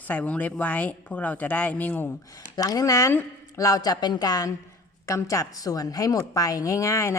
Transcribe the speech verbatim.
ใส่วงเล็บไว้พวกเราจะได้ไม่งงหลังจากนั้นเราจะเป็นการกำจัดส่วนให้หมดไปง่ายๆนะ